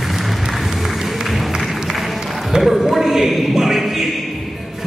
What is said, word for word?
Number forty-eight, Marikit.